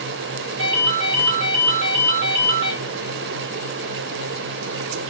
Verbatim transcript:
(no speech)